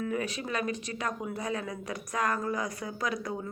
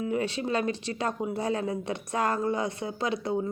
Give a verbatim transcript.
शिमला मिरची टाकून झाल्यानंतर चांगलं असं परतवून